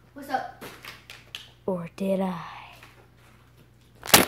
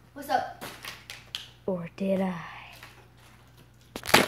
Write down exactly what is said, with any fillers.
What's up? Or did I?